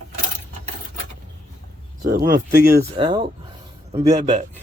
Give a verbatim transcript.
So we're going to figure this out and be right back.